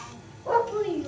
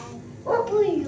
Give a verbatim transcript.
What will you